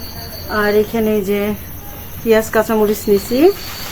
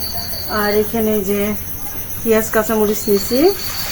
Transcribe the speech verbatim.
আর এখানে যে পেঁয়াজ কাঁচামরিচ নিছি,